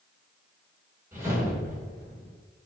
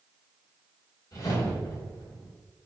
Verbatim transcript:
(no speech)